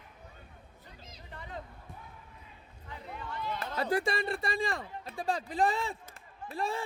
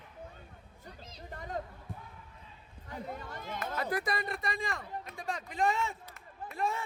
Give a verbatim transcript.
Aditya and Ritanya at the back. Below us. Below us.